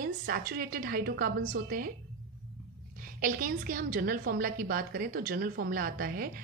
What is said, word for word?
Saturated hydrocarbons होते हैं। Alkanes के हम जनरल फॉर्मूला की बात करें तो जनरल फॉर्मूला आता है